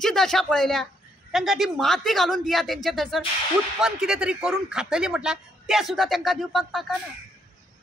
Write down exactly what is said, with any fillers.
ची दशा पळयल्या तांकां ती माती घालून दिया तेंच्या थंयसर उत्पन्न कितें तरी करून खातली म्हटल्यार ते सुद्दां तांकां दिवपाक ताकना